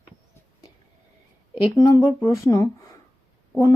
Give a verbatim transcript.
এক নম্বর প্রশ্ন, কোন